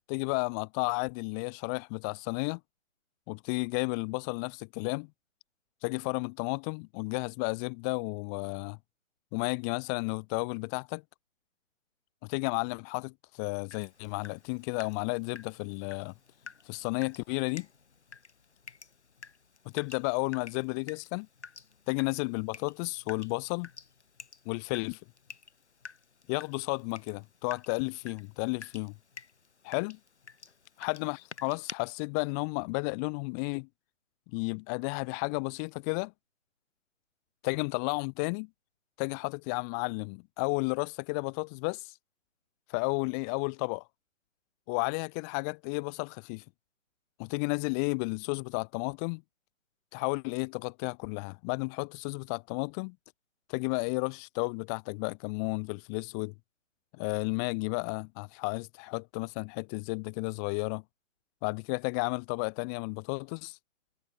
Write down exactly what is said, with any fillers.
تيجي بقى مقطعة عادي اللي هي الشرايح بتاع الصينية، وبتيجي جايب البصل نفس الكلام. تجي فرم الطماطم وتجهز بقى زبدة و... وماجي مثلا والتوابل بتاعتك. وتيجي يا معلم حاطط آه، زي معلقتين كده او معلقة زبدة في ال... في الصينية الكبيرة دي. وتبدأ بقى اول ما الزبدة دي تسخن، تيجي نازل بالبطاطس والبصل والفلفل، ياخدوا صدمة كده، تقعد تقلب فيهم تقلب فيهم. حلو. لحد ما خلاص حسيت بقى ان هم بدأ لونهم ايه، يبقى ذهبي حاجة بسيطة كده. تاجي مطلعهم تاني، تاجي حاطط يا عم معلم اول رصة كده بطاطس بس، في اول ايه اول طبقة، وعليها كده حاجات ايه بصل خفيفة. وتيجي نازل ايه بالصوص بتاع الطماطم، تحاول ايه تغطيها كلها. بعد ما تحط الصوص بتاع الطماطم، تاجي بقى ايه رش التوابل بتاعتك بقى، كمون، فلفل اسود، آه الماجي بقى. هتح- عايز تحط مثلا حتة زبدة كده صغيرة. بعد كده تاجي عامل طبقة تانية من البطاطس،